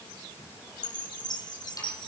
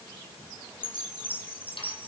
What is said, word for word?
(no speech)